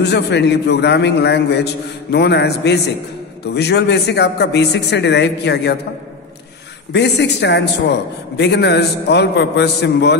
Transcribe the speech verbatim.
User-friendly programming language known as basic. तो visual basic आपका basic से डिराइव किया गया था। Basic stands for beginners all purpose symbol